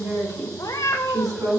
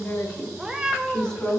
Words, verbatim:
She's twelve.